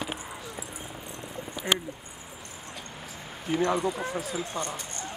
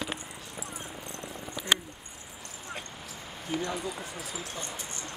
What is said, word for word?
Ele. Tiene algo que hacerse el parado.